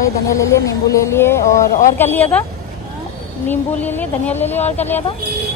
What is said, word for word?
धनिया ले लिए, नींबू ले लिए और और क्या लिया था? नींबू ले लिए, धनिया ले लिए और क्या लिया था?